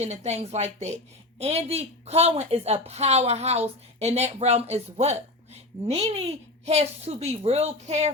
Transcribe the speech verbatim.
and things like that. Andy Cohen is a powerhouse in that realm as well. Nene has to be real careful